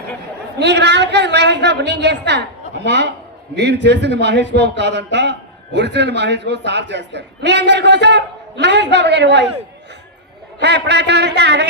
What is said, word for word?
నీకు రావట్లేదు మహేష్ బాబు, నేను చేస్తా. అమ్మా నేను చేసింది మహేష్ బాబు కాదంట, ఒరిజినల్ మహేష్ బాబు సార్ చేస్తారు. మీ అందరి కోసం మహేష్ బాబు గారి వాయిస్.